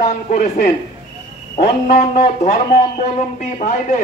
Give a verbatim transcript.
দান করেছেন। অন্য অন্য ধর্ম অবলম্বী ভাইদের